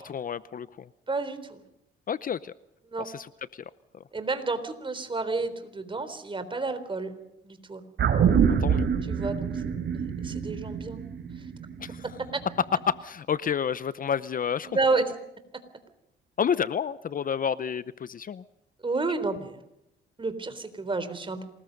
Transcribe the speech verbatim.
Tout en vrai pour le coup. Pas du tout. OK, OK. Bon, Non. c'est sous le tapis alors, ça va. Et même dans toutes nos soirées et tout de danse, il y a pas d'alcool du tout. Bah, tant mieux. Tu vois? Donc c'est c'est des gens bien. OK, ouais, ouais, je vois ton avis, ouais, je comprends. Bah ouais. Ah mais tu as le droit, hein, tu as le droit d'avoir des des positions, hein. Oui, oui, non mais le pire c'est que voilà, je me suis un peu